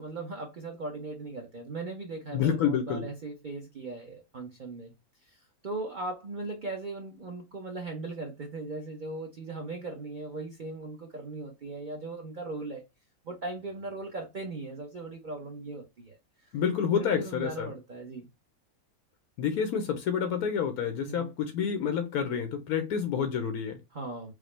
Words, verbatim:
मतलब आपके साथ कोऑर्डिनेट नहीं करते हैं। तो मैंने भी देखा है, मैंने बिल्कुल, बहुत बार बिल्कुल। ऐसे फेस किया है फंक्शन में। तो आप मतलब कैसे उन उनको मतलब हैंडल करते थे? जैसे जो चीज़ हमें करनी है वही सेम उनको करनी होती है या जो उनका रोल है, वो टाइम पे अपना रोल करते नहीं है, सबसे बड़ी प्रॉब्लम ये होती है। बिल्कुल, तो फिर होता है उनको अक्सर समझाना ऐसा। पड़ता है। जी। देखिए, इसमें सबसे बड़ा पता है क्या होता है? जैसे आप कुछ भी मतलब कर रहे हैं, तो प्रैक्टिस बहुत ज़रूरी है। हाँ।